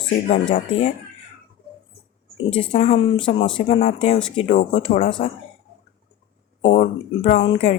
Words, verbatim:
सी बन जाती है। जिस तरह हम समोसे बनाते हैं उसकी डो को थोड़ा सा और ब्राउन कर